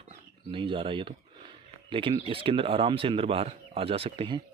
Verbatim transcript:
नहीं जा रहा है ये तो, लेकिन इसके अंदर आराम से अंदर बाहर आ जा सकते हैं।